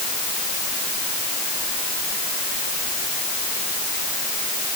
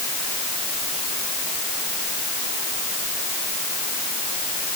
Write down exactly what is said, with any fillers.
(no speech)